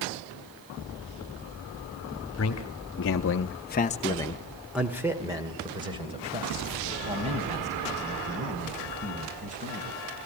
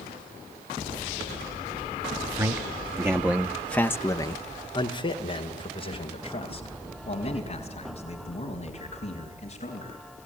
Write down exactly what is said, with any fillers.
Drink, gambling, fast living, unfit men for positions of trust, while many pastimes in the community